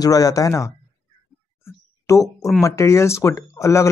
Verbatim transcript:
जुड़ा जाता है ना, तो उन मटेरियल्स को अलग